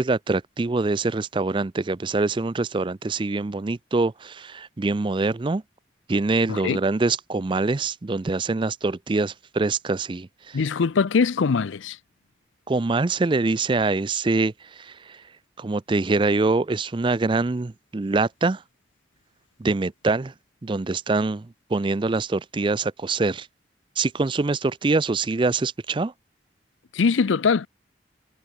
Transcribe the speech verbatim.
el atractivo de ese restaurante, que a pesar de ser un restaurante así bien bonito, bien moderno, tiene los Ok. grandes comales donde hacen las tortillas frescas y Disculpa, ¿qué es comales? comal se le dice a ese, como te dijera yo, es una gran lata de metal donde están poniendo las tortillas a cocer. ¿Sí consumes tortillas o sí las has escuchado? Sí, sí, total.